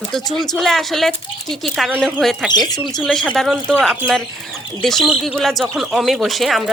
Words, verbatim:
তো চুলচুলে আসলে কি কি কারণে হয়ে থাকে? চুলচুলে সাধারণত আপনার দেশি মুরগিগুলা যখন অমে বসে আমরা